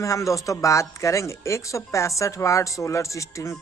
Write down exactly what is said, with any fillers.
हम दोस्तों बात करेंगे एक सौ पैंसठ वाट सोलर सिस्टम